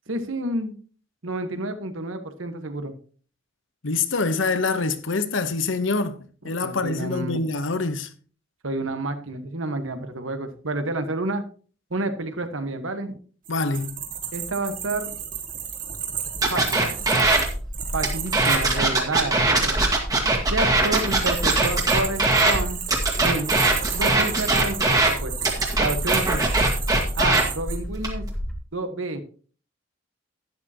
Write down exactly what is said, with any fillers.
Sí, sí, un noventa y nueve punto nueve por ciento seguro. Listo, esa es la respuesta, sí, señor. Él Muy aparece en Los bien. Vengadores. Soy una máquina, yo soy una máquina para estos juegos. Bueno, te voy a lanzar una, una de películas también, ¿vale? Vale. Esta va a estar fácil, facilísima, de verdad. ¿Qué actor interpretó a Forrest Gump en ¿Dónde está el tiempo? Pues las opciones son A. Robin Williams, do- B.